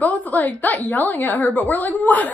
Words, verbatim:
both like, not yelling at her, but we're like, what?